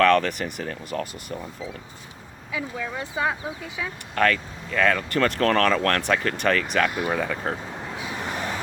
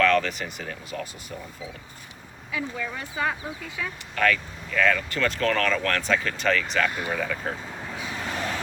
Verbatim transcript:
while this incident was also still unfolding. And where was that location? I had too much going on at once. I couldn't tell you exactly where that occurred.